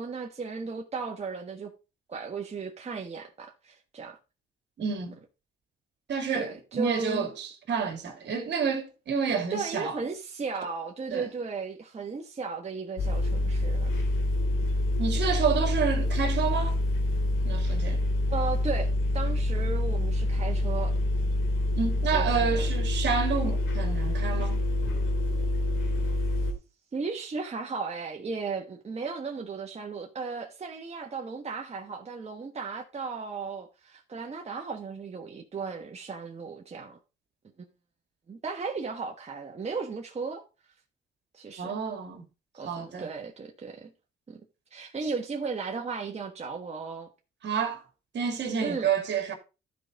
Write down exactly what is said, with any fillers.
那既然都到这儿了，那就拐过去看一眼吧，这样。嗯，但是你也就看了一下，诶，那个因为也很小，对，因为很小，对对对，很小的一个小城市。你去的时候都是开车吗？那附近？呃，对，当时我们是开车。嗯，那呃是山路很难开吗？其实还好哎，也没有那么多的山路。呃，塞雷利亚到隆达还好，但隆达到格兰纳达好像是有一段山路这样，嗯，但还比较好开的，没有什么车。其实，哦，好的，对对对，嗯，那你有机会来的话，一定要找我哦。好，今天谢谢你给我介绍。